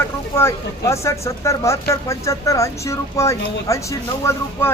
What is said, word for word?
रुपये बासष्ट सत्तर बहात्तर पंच्याहत्तर ऐंशी रुपये ऐंशी नव्वद रुपये